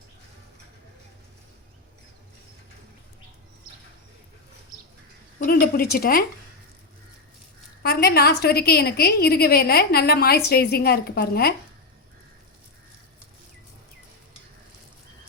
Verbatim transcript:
உருண்டை பிடிச்சிட்டேன் பாருங்கள். லாஸ்ட் வரைக்கும் எனக்கு இருக்கவே இல்லை, நல்லா மாய்ஸ்சரைசிங்காக இருக்குது பாருங்கள்.